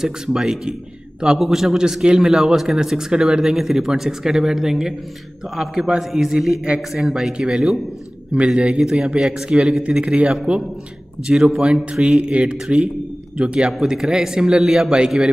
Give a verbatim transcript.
Six by की, तो आपको कुछ ना कुछ स्केल मिला होगा, उसके अंदर सिक्स का डिवाइड देंगे, थ्री पॉइंट सिक्स का डिवाइड देंगे, तो आपके पास इजीली एक्स एंड बाई की वैल्यू मिल जाएगी। तो यहाँ पे एक्स की वैल्यू कितनी दिख रही है आपको, zero point three eight three, जो कि आपको दिख रहा है। सिमिलरली आप बाई की वैल्यू